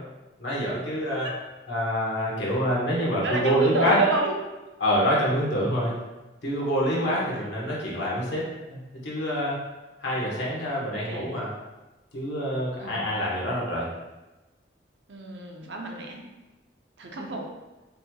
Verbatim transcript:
Nói giỡn chứ, ơ, à, kiểu, a, nếu như mà Đó là tôi trong vô lý tưởng quá tượng, đó đúng không? ờ, nói trong tưởng tượng thôi, chứ vô lý quá thì mình nên nói chuyện lại với sếp, chứ, ơ, hai giờ sáng, a, mình đang ngủ mà, chứ, ơ, có ai ai làm điều đó đâu trời. Ừm, quá mạnh mẽ, thật khâm phục.